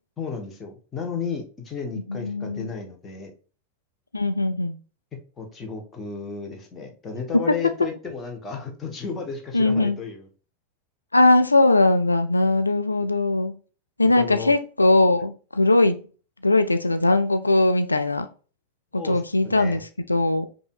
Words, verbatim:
そうなんですよ。なのに、いちねんに1う回しか出なん。いので、うん、うん、うん。結構地獄ですね。だネタバレといってもなんか途中までしか知らうん、うん。ないという。ああ、そうなんだ。なるほど。え、なんか結僕あの、はい、構、グロい、グロいっていうその残酷みたいなことをそうで聞いたんですすね。けど、